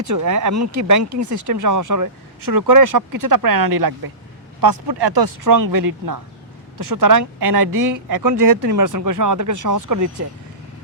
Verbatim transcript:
কিছু এমনকি banking system সহ শুরু করে সব কিছুতে আপনার এনআইডি লাগবে। পাসপোর্ট এত স্ট্রং ভ্যালিড না, তো সুতরাং এনআইডি এখন যেহেতু নির্বাচন কমিশন আমাদের কাছে সহজ করে দিচ্ছে,